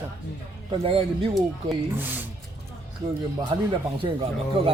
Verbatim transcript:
그 내가 이제 미국 거의 그 뭐 한인의 방송인가 막 그거